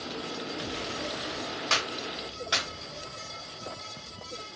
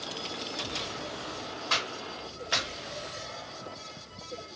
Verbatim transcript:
(no speech)